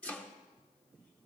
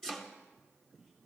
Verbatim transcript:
(no speech)